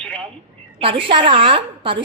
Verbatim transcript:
Parusharam. Parusharam.